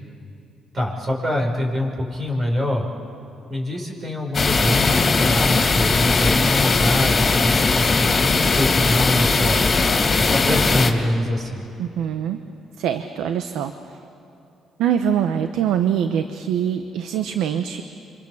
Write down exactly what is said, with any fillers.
Tá, só para entender um pouquinho melhor, me diz se tem algum exemplo prático de algum horário que você consegue terminar uma sua sua pressão, digamos assim. Uhum. Certo, olha só. Ai, vamos lá. Eu tenho uma amiga que recentemente